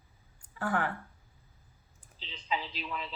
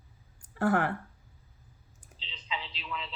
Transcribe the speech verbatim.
Uh-huh. To just kind of do one of